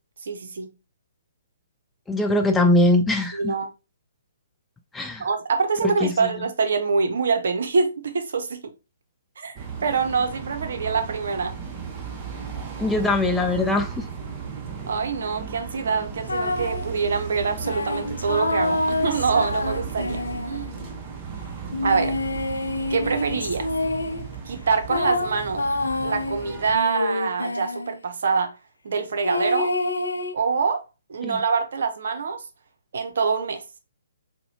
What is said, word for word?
Sí, sí, sí. Yo creo que también, Y no. No, aparte siento que porque mis padres no sí. estarían muy, muy al pendiente, eso sí. Pero no, sí preferiría la primera. Yo también, la verdad. Ay, no, qué ansiedad, qué ansiedad que pudieran ver absolutamente todo lo que hago. No, no me gustaría. A ver, ¿qué preferirías? ¿Quitar con las manos la comida ya súper pasada del fregadero o no Sí. lavarte las manos en todo un mes?